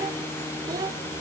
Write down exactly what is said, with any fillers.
(no speech)